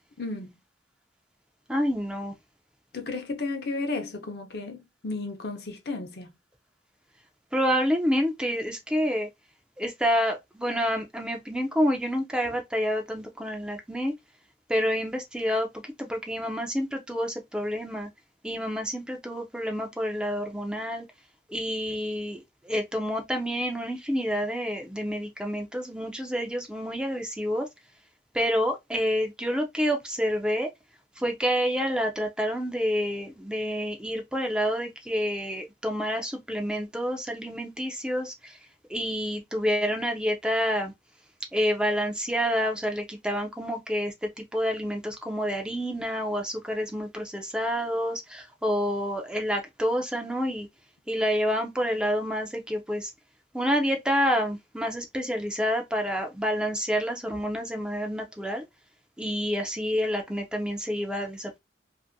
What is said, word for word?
Mm. Ay, no. ¿Tú crees que tenga que ver eso? Como que mi inconsistencia. Probablemente, es que está, bueno, a, a mi opinión, como yo nunca he batallado tanto con el acné, pero he investigado poquito porque mi mamá siempre tuvo ese problema y mi mamá siempre tuvo problema por el lado hormonal y eh, tomó también una infinidad de, de medicamentos, muchos de ellos muy agresivos, pero eh, yo lo que observé fue que a ella la trataron de, de ir por el lado de que tomara suplementos alimenticios y tuviera una dieta eh, balanceada, o sea, le quitaban como que este tipo de alimentos como de harina o azúcares muy procesados o el lactosa, ¿no? Y, y la llevaban por el lado más de que pues una dieta más especializada para balancear las hormonas de manera natural y así el acné también se iba desapareciendo.